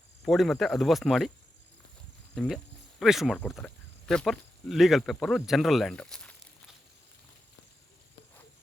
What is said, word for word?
ಪೋಡಿ ಮತ್ತು ಅದ್ಬಸ್ತ್ ಮಾಡಿ ನಿಮಗೆ ರಿಜಿಸ್ಟರ್ ಮಾಡಿಕೊಡ್ತಾರೆ. Paper legal paper, general land.